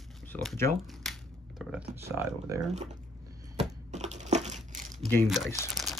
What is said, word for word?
silica gel. Throw that to the side over there. Game dice.